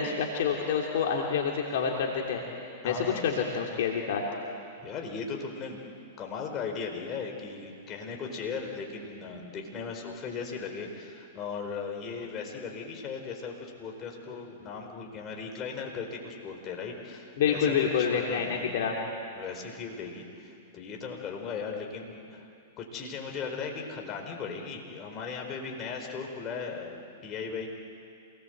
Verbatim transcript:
Structure होते हैं उसको हल्की जगह से कवर कर देते हैं, वैसे कुछ हाँ कर सकते हैं उस चेयर के साथ। यार, ये तो तुमने कमाल का आइडिया दिया है कि कहने को चेयर लेकिन अ, दिखने में सोफे जैसी लगे। और अ, ये वैसी लगेगी शायद, जैसा कुछ बोलते हैं उसको, नाम भूल गया मैं, रिक्लाइनर करके कुछ बोलते हैं, राइट? बिल्कुल ऐसा ही बिल्कुल, कुछ रेक्लाइनर की तरह। वैसी फील देगी। तो ये तो मैं करूँगा यार, लेकिन कुछ चीज़ें मुझे लग रहा है कि खटानी पड़ेगी। हमारे यहाँ पे अभी एक नया स्टोर खुला है, डी आई वाई